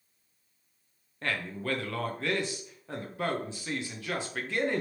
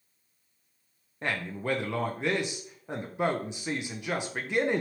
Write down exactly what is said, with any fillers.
And in weather like this, and the boating season just beginning,